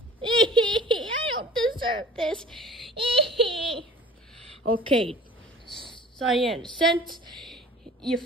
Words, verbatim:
I don't deserve this. Okay, Cyan, since you